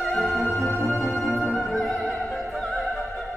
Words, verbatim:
(no speech)